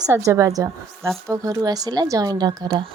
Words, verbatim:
ସଜବାଜ ବାପ ଘରୁ ଆସିଲା ଜଇଁ ଡକରା।